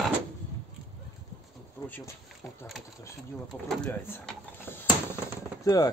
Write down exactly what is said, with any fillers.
Впрочем, вот так вот это все дело поправляется. Так,